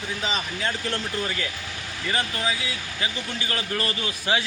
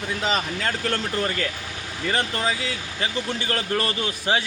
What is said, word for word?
ಹನ್ನೆರಡು ಕಿಲೋಮೀಟರ್ವರೆಗೆ ನಿರಂತರವಾಗಿ ತೆಗ್ಗು ಗುಂಡಿಗಳು ಬೀಳೋದು ಸಹಜ.